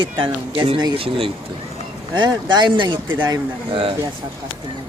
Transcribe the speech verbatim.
Gitti hanım, gezmeye gitti. Kimle gitti? He? Daimle gitti, daimle. He. Beyaz Sarp Kastı'ndan.